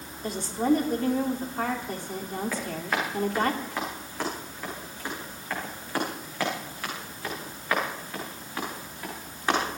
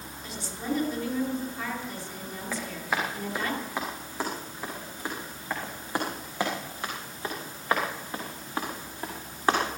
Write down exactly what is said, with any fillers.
There's a splendid living room with a fireplace in it downstairs, and a dining room.